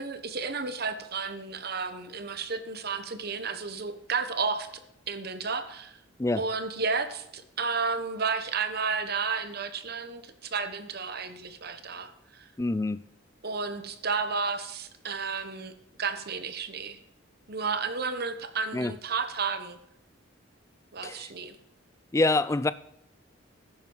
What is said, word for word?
Ich erinnere mich halt dran, ähm, immer Schlitten fahren zu gehen, also so ganz oft im Winter. Ja. Und jetzt ähm, war ich einmal da in Deutschland, zwei Winter eigentlich war ich da. Mhm. Und da war es ähm, ganz wenig Schnee. Nur, nur an, an ja. ein paar Tagen war es Schnee. Ja, und was